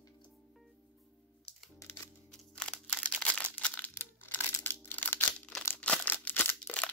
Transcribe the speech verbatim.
(no speech)